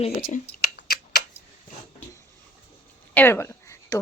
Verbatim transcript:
লেগেছে। এবার বলো